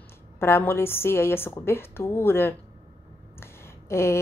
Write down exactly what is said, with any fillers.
para amolecer aí essa cobertura. É,